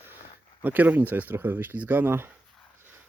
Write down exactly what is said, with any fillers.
No, kierownica jest trochę wyślizgana.